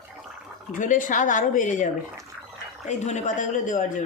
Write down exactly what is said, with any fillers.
ঝোলের স্বাদ আরও বেড়ে যাবে এই ধনেপাতাগুলো দেওয়ার জন্য।